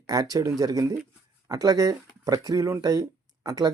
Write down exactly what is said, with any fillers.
Add చేయడం జరిగింది. అట్లాగే ప్రక్రియలు ఉంటాయి, అట్లాగే